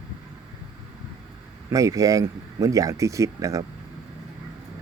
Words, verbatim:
ไม่แพงเหมือนอย่างที่คิดนะครับ